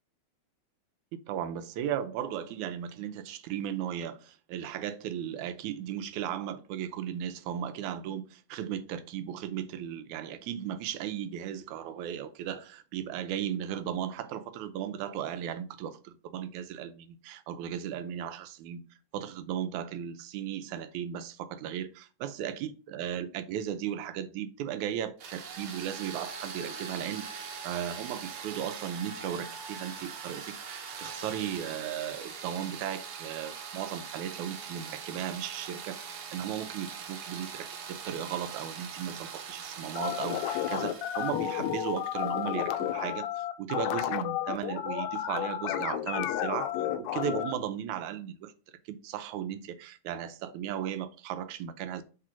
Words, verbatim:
أكيد طبعًا، بس هي برضه أكيد يعني المكان اللي أنتِ هتشتريه منه هي الحاجات ال أكيد دي مشكلة عامة بتواجه كل الناس، فهُم أكيد عندهم خدمة تركيب وخدمة ال يعني أكيد ما فيش أي جهاز كهربائي أو كده بيبقى جاي من غير ضمان، حتى لو فترة الضمان بتاعته أقل، يعني ممكن تبقى فترة ضمان الجهاز الألماني أو البوتاجاز الألماني عشر سنين، فترة الضمان بتاعة الصيني سنتين بس فقط لا غير، بس أكيد آآ الأجهزة دي والحاجات دي بتبقى جاية بتركيب ولازم يبعتوا حد يركبها، لإن آآ هُم بيفرضوا أصلًا إن أنتِ لو ركبتيها أنتِ بطريقتِك تخسري آآ الضمان بتاعِك آه، في معظم الحالات لو أنتِ اللي مركباها مش الشركة، إن هُم ممكن يتهموكِ بإن أنتِ ركبتيها بطريقة غلط أو إن أنتِ ما ضبطتيش الصمامات أو كذا، هُم بيحبذوا أكتر إن هُم اللي يركبوا الحاجة وتبقى جزء من تمن ال ويضيفوا عليها جزء على تمن السلعة، وبكده يبقوا هُم ضامنين على الأقل إن الوحدة اتركبت صح وإن أنتِ يعني هتستخدميها وهي ما بتتحركش من مكانها